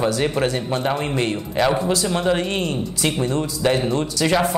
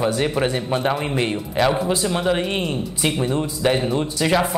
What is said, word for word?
fazer, por exemplo, mandar um e-mail. É algo que você manda ali em cinco minutos, dez minutos, você já faz